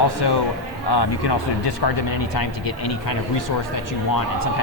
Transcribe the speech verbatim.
Also, um, you can also discard them at any time to get any kind of resource that you want, and sometimes